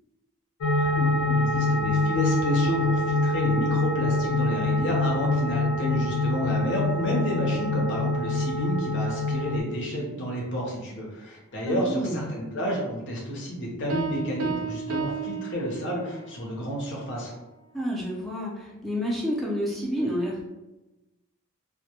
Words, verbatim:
Ouais, donc il existe des filets spéciaux pour filtrer les microplastiques dans les rivières avant qu'ils n'atteignent justement la mer, ou même des machines comme par exemple le Seabin qui va aspirer les déchets dans les ports si tu veux. D'ailleurs, sur OK. certaines plages, on teste aussi des tamis mécaniques pour justement filtrer le sable sur de grandes surfaces. Ah, je vois. Les machines comme le Sibin ont l'air